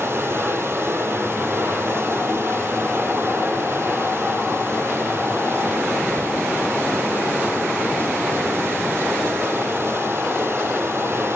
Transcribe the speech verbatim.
(no speech)